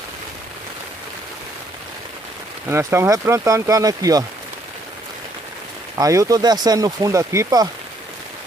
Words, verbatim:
Nós estamos replantando cana aqui, ó. Aí eu tô descendo no fundo aqui pra